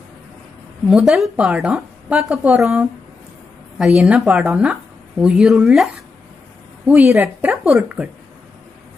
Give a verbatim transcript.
முதல் பாடம் பார்க்க போறோம். அது என்ன பாடம்னா உயிருள்ள உயிரற்ற பொருட்கள்.